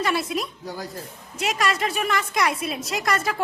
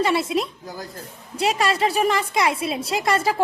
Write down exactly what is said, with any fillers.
জানাইছিনি যে কাজটার জন্য আজকে আইছিলেন সেই কাজটা